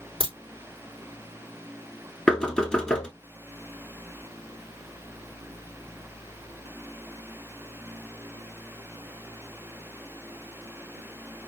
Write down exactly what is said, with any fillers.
(no speech)